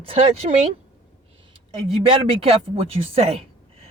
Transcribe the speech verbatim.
touch me, and you better be careful what you say.